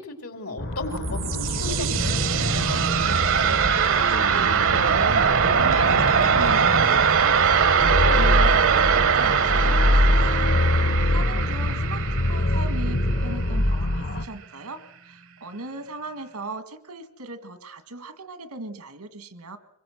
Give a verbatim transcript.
중 어떤 방법이 좀 효과적일까요? 촬영 중 스마트폰 사용이 불편했던 경험이 있으셨어요? 어느 상황에서 체크리스트를 더 자주 확인하게 되는지 알려주시면